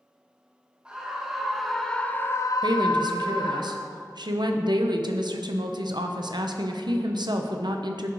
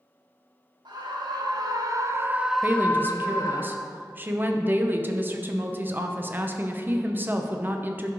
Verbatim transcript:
Failing to secure this, she went daily to Mister Tumulty's office asking if he himself would not intervene